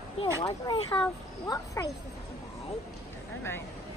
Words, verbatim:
Yeah, why do I have what faces today? I don't know.